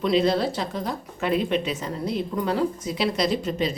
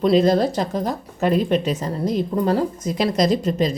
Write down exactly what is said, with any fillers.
ఉప్పు నీళ్ళలో చక్కగా కడిగి పెట్టేశానండి. ఇప్పుడు మనం చికెన్ కర్రీ ప్రిపేర్